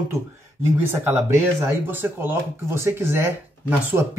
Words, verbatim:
linguiça calabresa, aí você coloca o que você quiser na sua